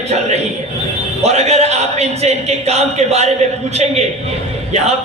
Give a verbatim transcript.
चल रही है। और अगर आप इनसे इनके काम के बारे में पूछेंगे, यहाँ